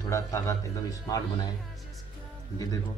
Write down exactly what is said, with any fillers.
थोड़ा ताकत एकदम स्मार्ट बनाए। ये देखो